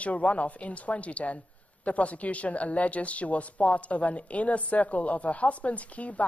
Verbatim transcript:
runoff in twenty ten. The prosecution alleges she was part of an inner circle of her husband's key